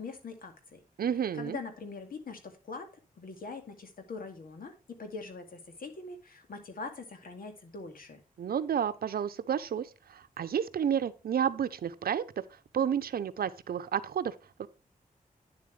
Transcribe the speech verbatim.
местной акцией. Угу. Когда, например, видно, что вклад влияет на чистоту района и поддерживается соседями, мотивация сохраняется дольше. Ну да, пожалуй, соглашусь. А есть примеры необычных проектов по уменьшению пластиковых отходов